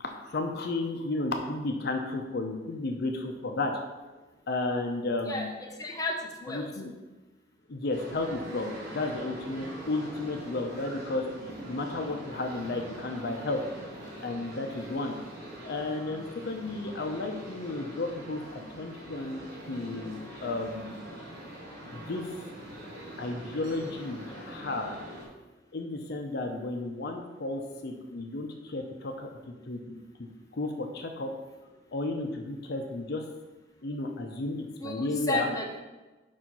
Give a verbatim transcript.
something, you know, you be thankful for, you be grateful for that. And um, Yeah, they say health is wealth. honestly, yes, health is wealth. That's the ultimate, ultimate wealth, right? Because no matter what you have in life, you can't buy health, and that is one. And then secondly, I would like to, you know, draw people's attention to um, this ideology we have, in the sense that when one falls sick, we don't care to talk to, to, to go for checkup or, you know, to do tests. We just, you know, assume it's We will malaria. settle it.